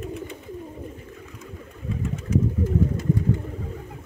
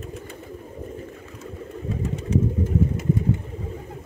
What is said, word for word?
(no speech)